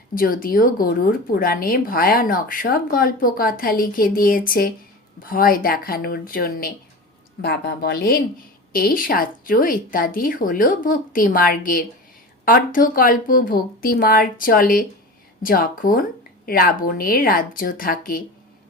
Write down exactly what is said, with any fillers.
যদিও গরুর পুরাণে ভয়ানক সব গল্প কথা লিখে দিয়েছে ভয় দেখানোর জন্যে। বাবা বলেন এই শাস্ত্র ইত্যাদি হলো ভক্তি মার্গের। অর্ধকল্প ভক্তি মার্গ চলে যখন রাবণের রাজ্য থাকে।